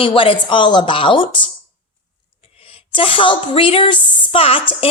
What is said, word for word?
what it's all about, to help readers spot